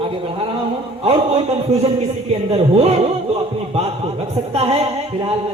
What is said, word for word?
आगे बढ़ा रहा हूं और कोई कंफ्यूजन किसी के अंदर हो तो अपनी बात को रख सकता है। फिलहाल